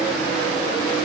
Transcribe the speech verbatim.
(no speech)